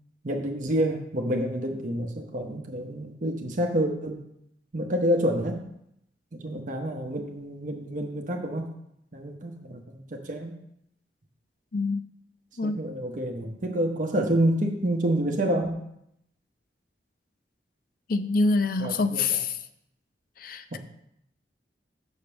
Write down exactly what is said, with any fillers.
Nhận định riêng, một mình nhận định thì nó sẽ có những cái quy chính xác hơn, một cách đấy là chuẩn nhất, cho nó khá là nguyên nguyên nguyên nguyên tắc đúng không? Là nguyên tắc là chặt chẽ. Ừ. Sếp là ok rồi. Thế có, có sở chung thích chung gì với sếp không? Hình như là Và không.